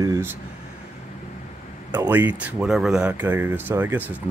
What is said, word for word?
Elite, whatever the heck. So I guess it's